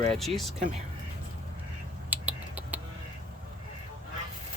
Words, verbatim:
Reggies, come here.